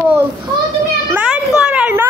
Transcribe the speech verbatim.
Man for a